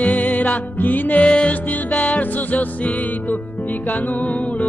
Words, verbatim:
Que nestes versos eu cito, fica num